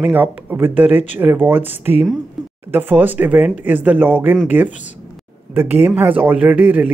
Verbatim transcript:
Coming up with the rich rewards theme. The first event is the login gifts. The game has already released